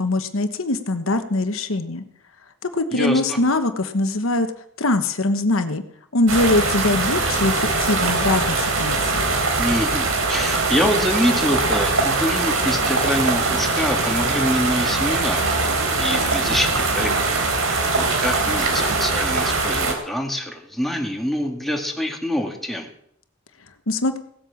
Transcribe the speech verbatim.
помочь найти нестандартные решения. Такой перенос Ясно. навыков называют трансфером знаний. Он делает тебя гибче и эффективнее в разных ситуациях. Мгм. Я вот заметил это, интервью из театрального кружка помогли мне на семинарах и при защите проекта. Вот как можно специально использовать трансфер знаний, ну, для своих новых тем? Ну, смо-